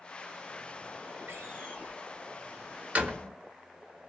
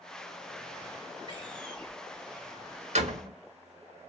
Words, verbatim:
(no speech)